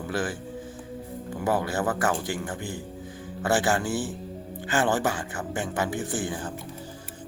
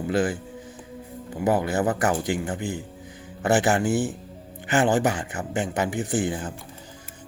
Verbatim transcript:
เลยผมบอกเลยครับว่าเก่าจริงครับพี่รายการนี้ห้าร้อยบาทครับแบ่งปันพี่สี่นะครับ